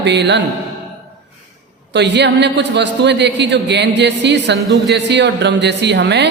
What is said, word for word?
बेलन। तो ये हमने कुछ वस्तुएं देखी जो गेंद जैसी, संदूक जैसी और ड्रम जैसी हमें